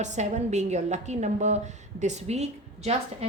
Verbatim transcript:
seven being your lucky number this week. Just